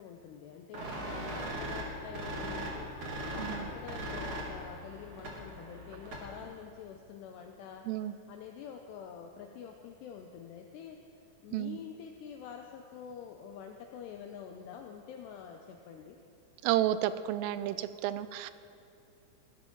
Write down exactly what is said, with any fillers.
ఉంటుంది. అంటే కలిగిన వంట ఉంటది. అంటే ఎన్నో తరాల నుంచి వస్తున్న వంట హ్మ్. అనేది ఒక ప్రతి ఒక్కళ్ళకి ఉంటుంది. అయితే మీ హ్మ్. ఇంటికి వారసత్వం వంటకం ఏమైనా ఉందా? ఉంటే మా చెప్పండి. ఓహ్! తప్పకుండా అండి చెప్తాను.